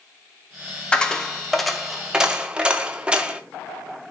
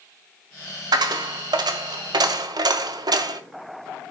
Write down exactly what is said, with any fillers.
(no speech)